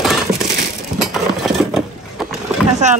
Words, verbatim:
看上